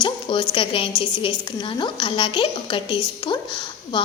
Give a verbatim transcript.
కొంచెం ఫోర్స్గా గ్రైండ్ చేసి వేసుకున్నాను. అలాగే ఒక టీ స్పూన్